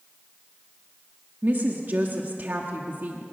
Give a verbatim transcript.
Missus Joseph's taffy was eaten.